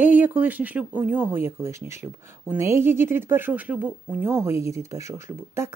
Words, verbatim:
У неї є колишній шлюб, у нього є колишній шлюб. У неї є діти від першого шлюбу, у нього є діти від першого шлюбу. Так